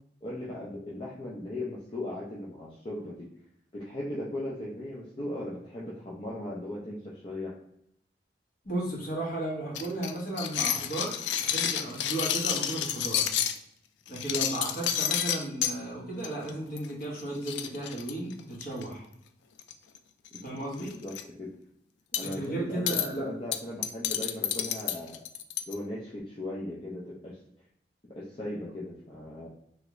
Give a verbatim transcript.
قُل لي بقى ال اللحمة اللي هي مسلوقة عادي اللي مع الشوربة دي، بتحب تاكلها زي ما هي مسلوقة والّا بتحب تحمّرها اللي هو تنشف شوية؟ بُص بصراحة لو هاكلها مثلًا مع خضار باحب تبقى مسلوقة كده ومفرومة بالخضار، لكن لو مع فتة مثلًا وكده لأ لازم تنزل كده بشوية زبدة كده حلوين تتشوح. فاهم قصدي؟ بالضبط كده. أنا لكن غير كده للأسف لأ. ده عشان أنا باحب دايمًا آكلها اللي هو نشفت شوية كده، ما تبقاش ما تبقاش سايبة كده ف